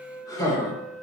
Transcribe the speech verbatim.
Huh.